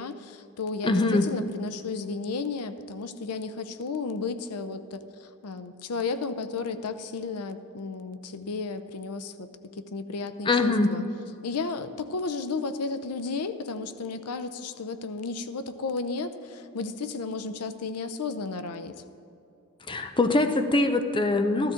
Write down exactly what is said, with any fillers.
то я действительно Мгм. приношу извинения, потому что я не хочу быть э, вот э, человеком, который так сильно м, тебе принес вот какие-то неприятные чувства. Мгм. И я такого же жду в ответ от людей, потому что мне кажется, что в этом ничего такого нет. Мы действительно можем часто и неосознанно ранить. Получается, ты вот, э, ну,